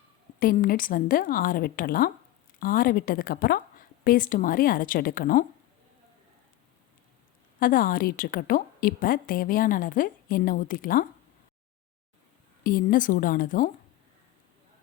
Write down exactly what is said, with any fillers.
Ten minutes வந்து ஆற விட்டுறலாம். ஆற விட்டதுக்கப்புறம் பேஸ்ட்டு மாதிரி அரைச்செடுக்கணும். அது ஆறிட்டுருக்கட்டும். இப்போ தேவையான அளவு எண்ணெய் ஊற்றிக்கலாம். எண்ணெய் சூடானதும்